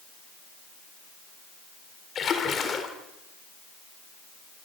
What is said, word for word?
(no speech)